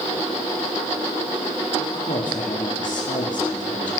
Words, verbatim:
Of course, I have the slightest